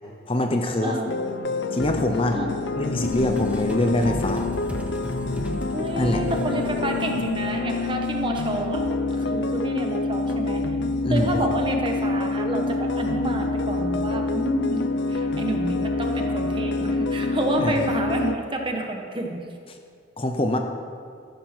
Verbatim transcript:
เพราะมันเป็นเคิร์ฟทีนี้ผมอ่ะเล่นฟิสิกส์เรียกผมเลยเลือกได้ไฟฟ้านั่นแหละแต่คนเรียนไฟฟ้าเก่งจริงนะอย่างถ้าที่มอชอคือคือพี่เรียนมอชอใช่ไหมคือถ้าบอกว่าเรียนไฟฟ้าเราจะแบบอนุมานไปก่อนว่าไอ้หนุ่มนี้มันต้องเป็นคนเท่เพราะว่าไฟฟ้ามันจะเป็นคนเก่งของผมอ่ะ